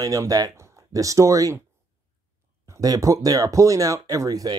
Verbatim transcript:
them that the story, they they're pulling out everything.